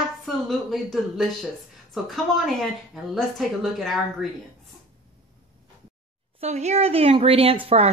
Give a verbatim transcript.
absolutely delicious. So come on in and let's take a look at our ingredients. So here are the ingredients for our